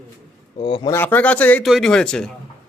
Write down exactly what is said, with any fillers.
ও মানে আপনার কাছে এই তৈরি হয়েছে?